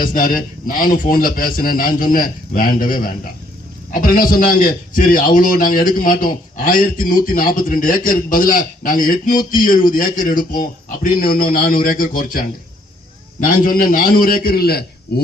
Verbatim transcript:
பேசினாரு. நானும் போன்ல பேசினேன். நான் சொன்னேன் வேண்டவே வேண்டாம். அப்புறம் என்ன சொன்னாங்க, சரி அவ்வளோ நாங்க எடுக்க மாட்டோம், ஆயிரத்தி நூத்தி நாற்பத்தி ரெண்டு ஏக்கருக்கு பதிலாக நாங்க எட்நூத்தி எழுபது ஏக்கர் எடுப்போம் அப்படின்னு இன்னும் நானூறு ஏக்கர் குறைச்சாங்க. நான் சொன்னேன் நானூறு ஏக்கர் இல்ல,